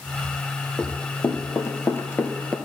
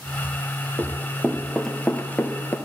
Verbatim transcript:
(no speech)